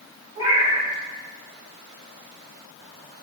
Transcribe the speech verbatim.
(no speech)